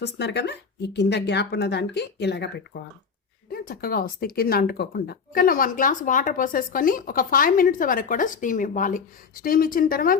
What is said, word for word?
చూస్తున్నారు కదా, ఈ కింద గ్యాప్ ఉన్న దానికి ఇలాగ పెట్టుకోవాలి. చక్కగా వస్తాయి కింద అంటుకోకుండా. కానీ వన్ గ్లాస్ వాటర్ పోసేసుకొని ఒక ఫైవ్ మినిట్స్ వరకు కూడా స్టీమ్ ఇవ్వాలి. స్టీమ్ ఇచ్చిన తర్వాత